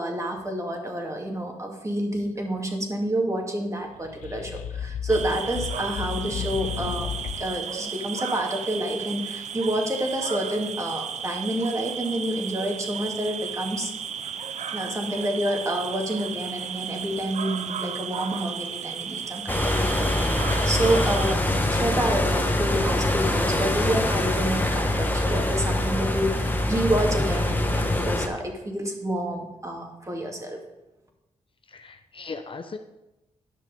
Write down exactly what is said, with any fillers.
uh, laugh a lot or uh, you know uh, feel deep emotions when you're watching that particular show. So that is uh, how the show uh, uh, just becomes a part of your life, and you watch it at a certain uh, time in your life, and then you enjoy it so much that it becomes uh, something that you're uh, watching again and again every time you need like a warm hug, every time you need some kind of relief. So uh, Shweta, I would like to ask you this: whether you are having a comfort show, whether something that you rewatch again and again because uh, it feels warm uh, for yourself. Yeah, so